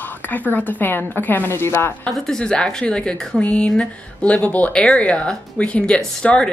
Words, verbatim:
Fuck, I forgot the fan. Okay, I'm gonna do that. Now that this is actually like a clean, livable area, we can get started.